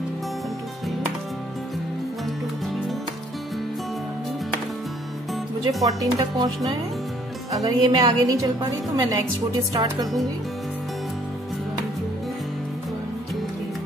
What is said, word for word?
One, two, three. One, two, three. मुझे fourteen तक पहुंचना है। अगर ये मैं आगे नहीं चल पा रही तो मैं नेक्स्ट गोटी स्टार्ट कर दूंगी।